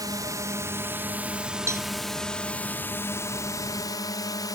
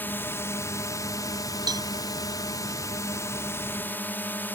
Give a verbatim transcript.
(no speech)